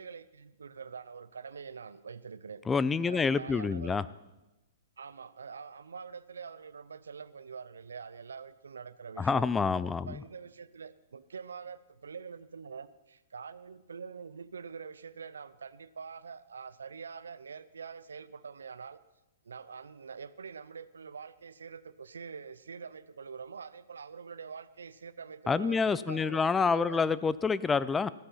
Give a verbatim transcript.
எழுப்பி விடுகிறதான ஒரு கடமையை நான் வைத்திருக்கிறேன். ஓ! நீங்க தான் எழுப்பி விடுவீங்களா? ஆமா. அ அ அம்மாவிடத்திலே அவர்கள் ரொம்ப செல்லம் கொஞ்சுவார்கள் இல்லையா? அது எல்லா வீட்டிலும் நடக்கிற விஷயம். ஆமா, ஆமா, அப்ப ஆமா. இந்த விஷயத்திலே முக்கியமாக பிள்ளைகளிடத்தில காலையில் பிள்ளைகளை எழுப்பி விடுகிற விஷயத்திலே நாம் கண்டிப்பாக அ சரியாக, நேர்த்தியாக செயல்பட்டோமேயானால், நம் அந் எப்படி நம்முடைய பிள் வாழ்க்கையை சீரத்துக் சீ சீரமைத்துக் கொள்கிறோமோ, அதேபோல அவர்களுடைய வாழ்க்கையை சீரமைத்துக் கொள்ள அருமையாக வேண்டும் என்ற சொன்னீர்கள். ஆனா, அவர்கள் அதற்கு ஒத்துழைக்கிறார்களா?